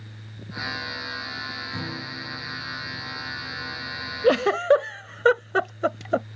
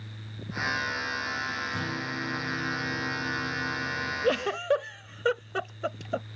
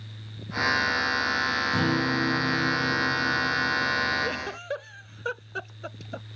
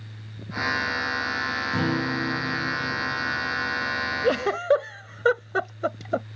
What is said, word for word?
(no speech)